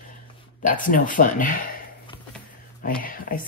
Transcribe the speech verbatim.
That's no fun. I, I